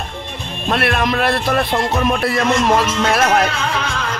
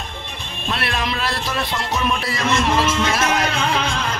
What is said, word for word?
মানে রামরাজতলা শঙ্কর মঠে যেমন মেলা হয়